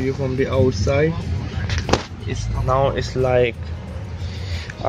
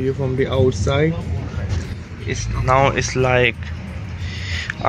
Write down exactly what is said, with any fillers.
View from the outside. It's now it's like